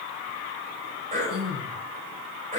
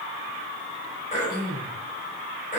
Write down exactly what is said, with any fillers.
(no speech)